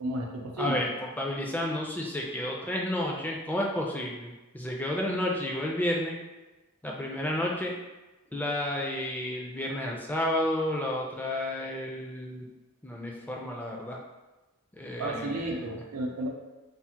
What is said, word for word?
¿Cómo es esto A posible? ver, contabilizando, si se quedó tres noches, ¿cómo es posible? Si se quedó tres noches, llegó el viernes, la primera noche, la del viernes al sábado, la otra el... no, no hay forma, la verdad. Eh, Facilito.